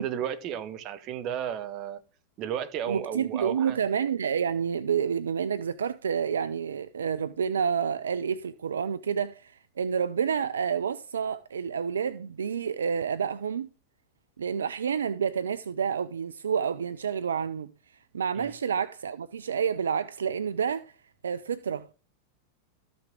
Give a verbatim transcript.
ده دلوقتي او مش عارفين ده دلوقتي او وكتير او او بيقولوا ح- كمان يعني ب- بما انك ذكرت يعني ربنا قال ايه في القرآن وكده، ان ربنا وصى الاولاد بابائهم، لانه احيانا بيتناسوا ده او بينسوه او بينشغلوا عنه. ما مم. عملش العكس او ما فيش آية بالعكس، لانه ده فطرة.